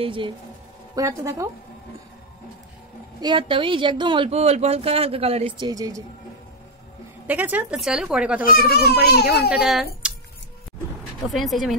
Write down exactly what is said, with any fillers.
এই যে ওই হাতটা দেখাও, এই হাতটা ওই যে একদম অল্প অল্প হালকা হালকা কালার এসছে, এই যে এই যে দেখেছো। তো চলো পরে কথা বলতে, ঘুম পাড়িনি কেমন, টাটা। তো ফ্রেন্ডস এই যে